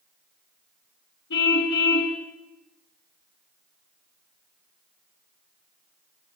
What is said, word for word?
(no speech)